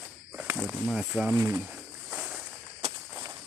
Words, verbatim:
เบิดมาสามหนึ่ง